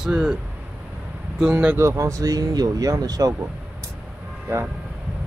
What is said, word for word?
是跟那个黄石英有一样的效果呀。